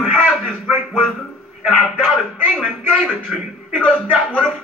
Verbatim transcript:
You have this great wisdom, and I doubt if England gave it to you, because that would have